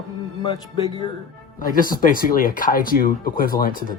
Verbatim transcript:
much bigger. Like, this is basically a kaiju equivalent to the